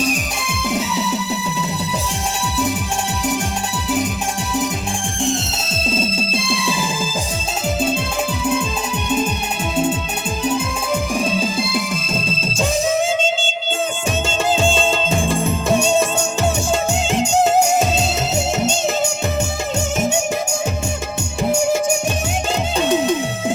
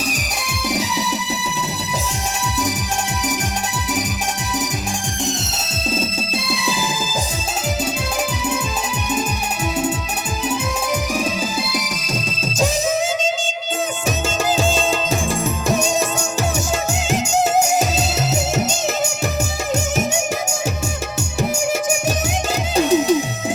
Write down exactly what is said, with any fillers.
(no speech)